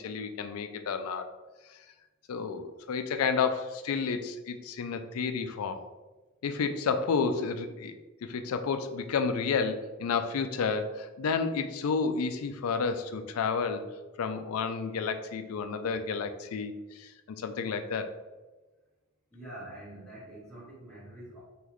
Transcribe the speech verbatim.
we can make it or not. So so it's a kind of, still it's it's in a theory form. If it suppose r- if it supports become real in our future, then it's so easy for us to travel from one galaxy to another galaxy and something like that. Yeah, and that exotic matter is